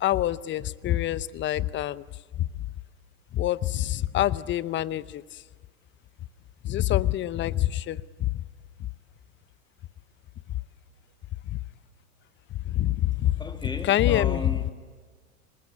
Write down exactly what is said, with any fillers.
How was the experience like, and what's how did they manage it? Is this something you like to share? Can Okay. you hear me? Um.